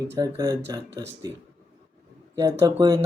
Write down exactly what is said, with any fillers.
विचार करत जात असते की आता कोणी